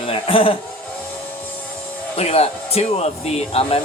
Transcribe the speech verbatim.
Look at that. Two of the, um,